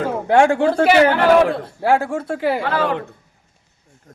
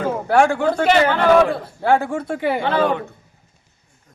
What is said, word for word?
bat గుర్తుకే bat గుర్తుకే